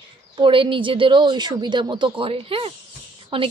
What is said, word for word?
পরে নিজেদেরও ওই সুবিধা মতো করে। হ্যাঁ,